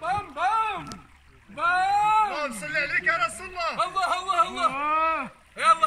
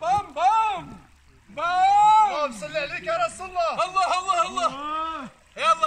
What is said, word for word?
بام بام بام. اللهم صل عليك يا رسول الله. الله الله الله. يلا